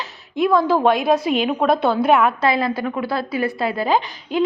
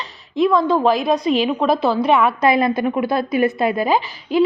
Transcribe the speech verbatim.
ಈ ಒಂದು ವೈರಸ್ ಏನು ಕೂಡ ತೊಂದರೆ ಆಗ್ತಾ ಇಲ್ಲ ಅಂತಲೂ ಕೂಡ ತಿಳಿಸ್ತಾ ಇದ್ದಾರೆ. ಇಲ್ಲಿ